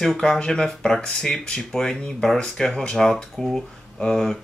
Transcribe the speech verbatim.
si ukážeme v praxi připojení brailovského řádku